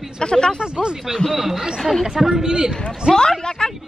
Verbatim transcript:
Kasar-kasar gol. Kasar, kasar. Gol, akan.